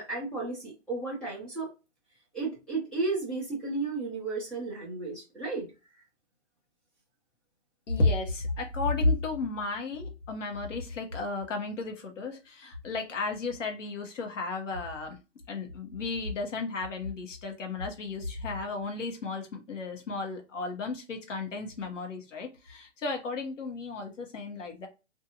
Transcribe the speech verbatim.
and policy over time. So it it is basically a universal language, right? Yes, according to my uh, memories, like uh, coming to the photos, like as you said, we used to have, uh, and we doesn't have any digital cameras. We used to have only small, sm- uh, small albums which contains memories, right? So according to me, also same like that.